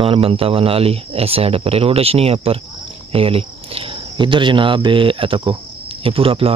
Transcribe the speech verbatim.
दुकान बनता वा नाल ही इस साइड पर रोड अच्छी नहीं है उपर ये वाली। इधर जनाब है तको ये पूरा प्लाट